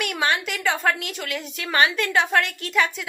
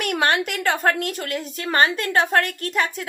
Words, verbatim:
আমি month and offer নিয়ে চলে এসেছি। মান্থ এন্ড অফারে কি থাকছে